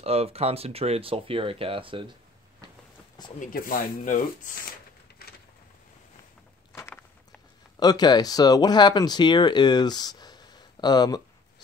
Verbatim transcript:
of concentrated sulfuric acid. So let me get my notes. Okay, so what happens here is um,